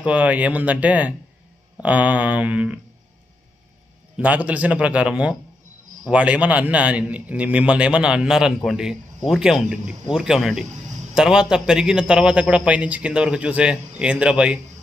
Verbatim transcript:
ఏముందంటే నాకు తెలిసిన ప్రకారము వాడు ఏమన్నా అన్నా మిమ్మల్ని ఏమన్నా అన్నారనుకోండి, ఊరికే ఉండండి ఊరికే ఉండండి తర్వాత పెరిగిన తర్వాత కూడా పైనుంచి కింద వరకు చూసే ఏంద్రబాయ్